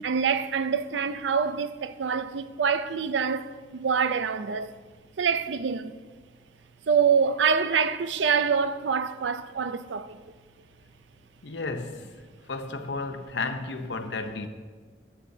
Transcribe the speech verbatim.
and let's understand how this technology quietly runs world around us. So let's begin. So I would like to share your thoughts first on this topic. Yes, first of all, thank you for that deep.